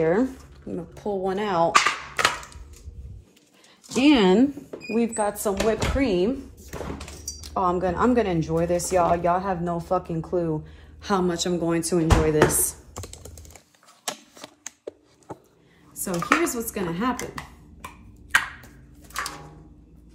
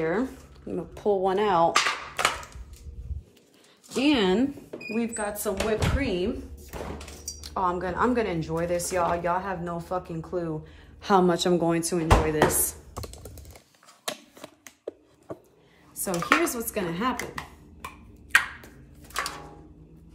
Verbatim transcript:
Here, I'm gonna pull one out. And we've got some whipped cream. Oh, I'm gonna, I'm gonna enjoy this, y'all. Y'all have no fucking clue how much I'm going to enjoy this. So here's what's gonna happen.